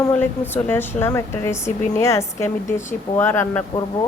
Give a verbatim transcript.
আসসালামু আলাইকুম, চলে আসলাম একটা রেসিপি নিয়ে। আজকে আমি দেশি পোয়া রান্না করব।